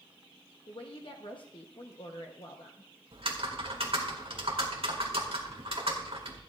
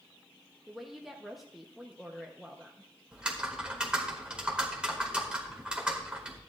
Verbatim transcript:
The way you get roast beef when you order it well done.